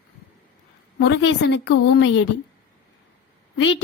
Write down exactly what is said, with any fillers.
முருகேசனுக்கு ஊமையடி. வீட்டில்